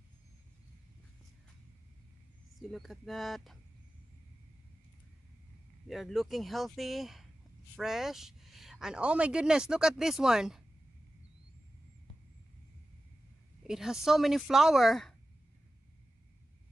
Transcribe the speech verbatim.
See, look at that. They're looking healthy, fresh. And oh my goodness, look at this one. It has so many flowers.